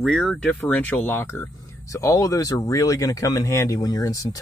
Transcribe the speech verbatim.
rear differential locker. So all of those are really going to come in handy when you're in some